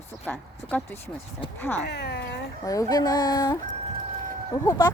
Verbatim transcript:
쑥갓, 쑥갓도 심었어요. 파. 어, 여기는 호박